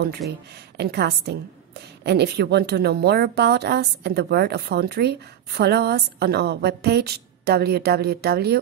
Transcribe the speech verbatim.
Foundry and casting. And if you want to know more about us and the world of Foundry, follow us on our webpage w w w